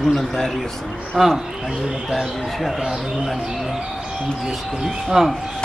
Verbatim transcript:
అరుగులను తయారు చేస్తాం. అరుగులను తయారు చేసి అక్కడ అరుగులని పూజ చేసుకొని